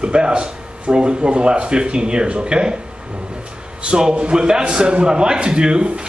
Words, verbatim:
the best for over, over the last fifteen years, okay? So with that said, what I'd like to do